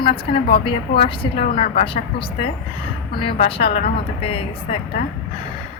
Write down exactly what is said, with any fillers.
মাঝখানে ববি আপু আসছিল ওনার বাসা খুঁজতে, উনি বাসা আল্লাহর মতো পেয়ে গেছে একটা।